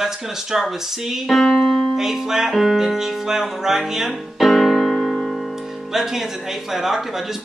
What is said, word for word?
That's going to start with C, A flat, and E flat on the right hand. Left hand's an A flat octave. I just